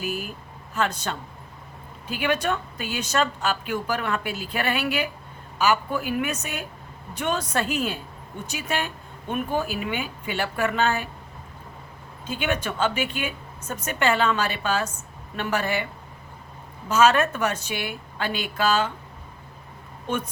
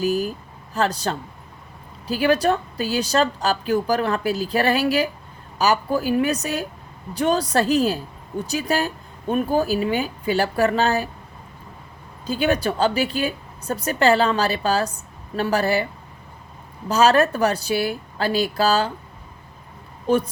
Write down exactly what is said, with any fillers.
ले हर शाम। ठीक है बच्चों, तो ये शब्द आपके ऊपर वहाँ पे लिखे रहेंगे। आपको इनमें से जो सही हैं, उचित हैं, उनको इनमें फिलअप करना है। ठीक है बच्चों, अब देखिए सबसे पहला हमारे पास नंबर है भारतवर्षे अनेका उत्सव